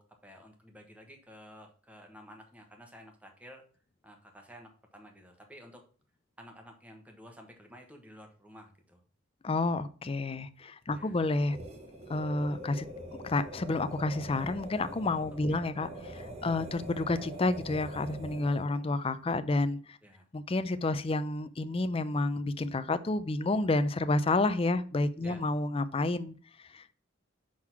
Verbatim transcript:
apa ya, untuk dibagi lagi ke ke enam anaknya karena saya anak terakhir, uh, kakak saya anak pertama gitu. Tapi untuk anak-anak yang kedua sampai kelima itu di luar rumah gitu. Oh, oke. Nah, aku Iya. boleh, eee, kasih ka sebelum aku kasih saran mungkin aku mau bilang ya, Kak, eee, turut berduka cita gitu ya, Kak, atas meninggalnya orang tua Kakak dan Iya. mungkin situasi yang ini memang bikin Kakak tuh bingung dan serba salah ya, baiknya Iya. mau ngapain.